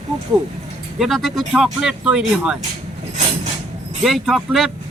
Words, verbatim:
cocoa, যেটা থেকে chocolate তৈরি হয়, যেই চকলেট